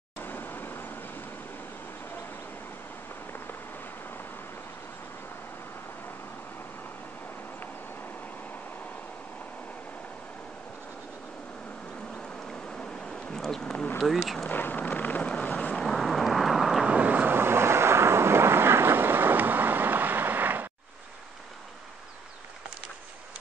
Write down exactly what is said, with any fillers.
Нас будут давить.